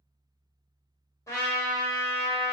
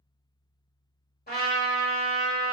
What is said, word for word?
(no speech)